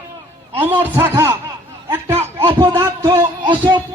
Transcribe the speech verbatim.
অমর শাখা একটা অপদার্থ অসভ্য